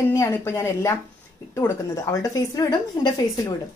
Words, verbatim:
തന്നെയാണ് ഇപ്പൊ ഞാൻ എല്ലാം ഇട്ട് കൊടുക്കുന്നത്. അവളുടെ ഫേസിലും ഇടും, എന്റെ ഫേസിലും ഇടും.